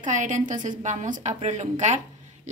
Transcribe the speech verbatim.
cadera, entonces vamos a prolongar